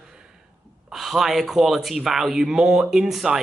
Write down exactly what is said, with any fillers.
higher quality value, more insight